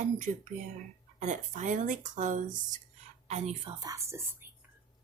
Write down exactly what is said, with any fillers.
and droopier, and it finally closed and you fell fast asleep.